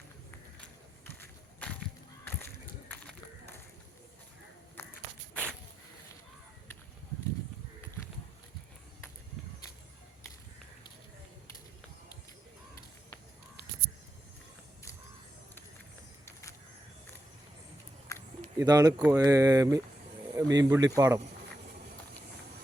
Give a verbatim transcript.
ഇതാണ് മീൻപുള്ളിപ്പാടം.